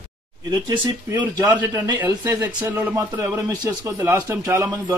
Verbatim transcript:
ఇది వచ్చేసి pure georgette అండి. ఎల్ సైజ్ ఎక్స్ఎల్ లో మాత్రం ఎవరు మిస్ చేసుకోవద్దు. లాస్ట్ టైం చాలా మంది